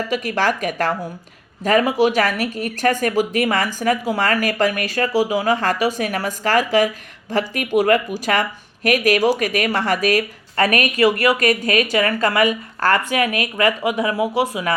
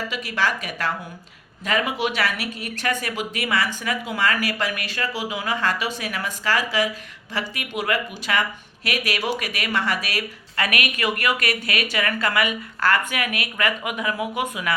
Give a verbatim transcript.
तत्व की बात कहता हूँ। धर्म को जानने की इच्छा से बुद्धिमान सनत कुमार ने परमेश्वर को दोनों हाथों से नमस्कार कर भक्ति पूर्वक पूछा, हे देवों के देव महादेव, अनेक योगियों के ध्येय चरण कमल, आपसे अनेक व्रत और धर्मों को सुना।